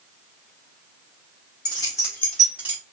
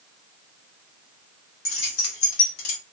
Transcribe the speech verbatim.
(no speech)